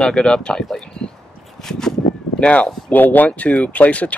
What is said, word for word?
Snug it up tightly. Now, we'll want to place a